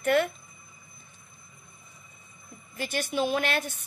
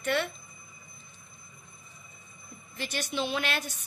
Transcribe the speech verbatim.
which is known as